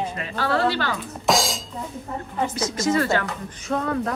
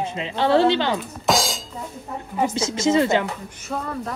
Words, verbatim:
Şuraya alalım değil mi? Bir şey, bir şey söyleyeceğim. Şu anda